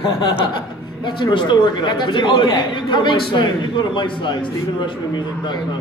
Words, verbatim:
That's in We're still working on it. Okay. You, you, go to my site, you go to my site, Stephen Rushman Music dot com.